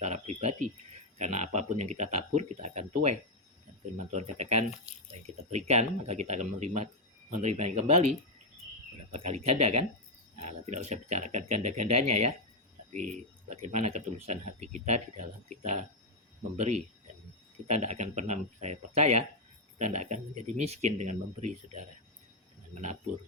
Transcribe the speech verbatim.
secara pribadi. Karena apapun yang kita tabur, kita akan tuai. Dan firman Tuhan katakan, yang kita berikan, maka kita akan menerima menerimanya kembali. Berapa kali ganda kan? Nah, tidak usah bicarakan ganda-gandanya ya. Tapi bagaimana ketulusan hati kita di dalam kita memberi. Dan kita tidak akan pernah, saya percaya, kita tidak akan menjadi miskin dengan memberi, saudara. Dengan menabur.